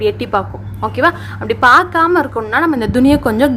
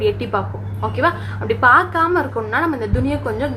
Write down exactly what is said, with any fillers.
எட்டி பார்க்கும். ஓகேவா? அப்படி பார்க்காம இருக்கணும்னா நம்ம இந்த துணியை கொஞ்சம்